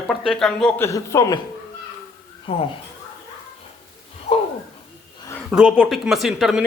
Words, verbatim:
प्रत्येक अंगों के हिस्सों में रोबोटिक मशीन टर्मिनेट